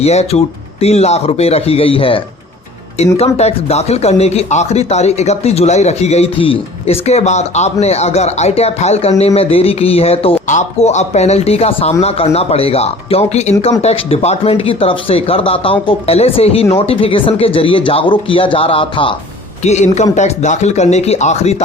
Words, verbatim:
यह छूट तीन लाख रुपए रखी गई है। इनकम टैक्स दाखिल करने की आखिरी तारीख इकतीस जुलाई रखी गई थी। इसके बाद आपने अगर आई टी आर फाइल करने में देरी की है तो आपको अब पेनल्टी का सामना करना पड़ेगा, क्योंकि इनकम टैक्स डिपार्टमेंट की तरफ से करदाताओं को पहले से ही नोटिफिकेशन के जरिए जागरूक किया जा रहा था कि इनकम टैक्स दाखिल करने की आखिरी